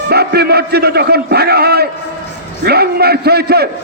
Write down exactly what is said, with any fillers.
বাবরি মসজিদে যখন ভাঙা হয়, লং মার্চ হয়েছে।